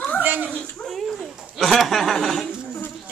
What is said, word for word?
cumpleaños.